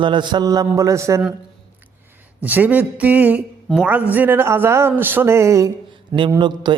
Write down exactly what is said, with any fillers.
সাল্লাল্লাহু সাল্লাম বলেছেন, যে ব্যক্তি মুয়াজ্জিনের আযান শুনে নিম্নোক্ত